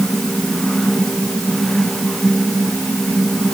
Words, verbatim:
(no speech)